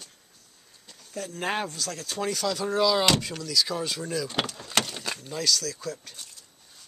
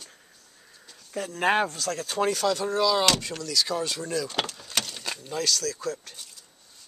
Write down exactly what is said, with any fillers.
That nav was like a twenty-five hundred dollar option when these cars were new. Nicely equipped.